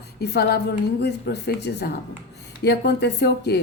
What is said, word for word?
e falavam línguas e profetizavam. E aconteceu o quê?